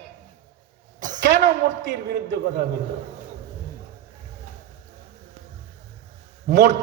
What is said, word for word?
কেন মূর্তির বিরুদ্ধে কথা বলল? মূর্তি